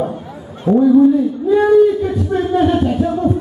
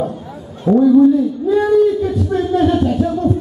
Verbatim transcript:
ওইগুলি